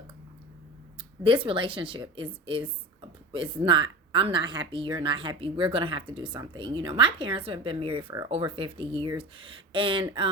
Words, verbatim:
this relationship is, is, is not, I'm not happy. You're not happy. We're going to have to do something. You know, my parents have been married for over fifty years, and, um,